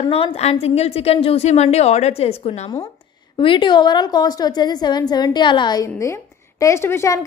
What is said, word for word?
Naans and single chicken juicy mandi order చేసుకున్నాము. వీటి overall cost వచ్చేసి సెవెన్ సెవెంటీ అలా అయింది. టేస్ట్ విషయానికి